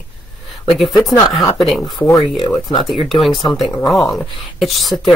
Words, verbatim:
Like, if it's not happening for you, it's not that you're doing something wrong. It's just that there